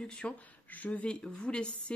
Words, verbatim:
Je vais vous laisser